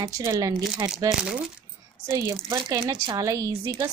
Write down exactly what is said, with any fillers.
Natural అండి, herbal. So ఎవరికైనా చాలా ఈజీగా